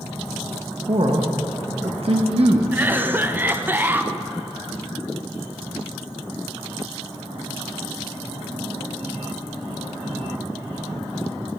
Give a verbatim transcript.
Or it can use.